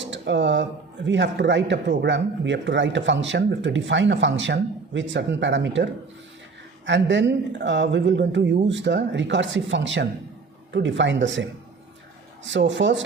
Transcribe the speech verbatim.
uh, we have to write a program, we have to write a function, we have to define a function with certain parameter, and then uh, we will going to use the recursive function to define the same. So first